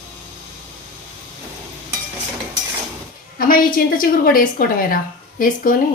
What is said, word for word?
అమ్మ ఈ చింత చిగురు కూడా వేసుకోవటమేరా, వేసుకొని